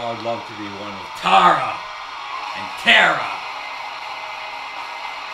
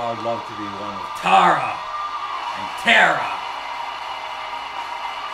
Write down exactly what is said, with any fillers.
I'd love to be one with Tara and Tara.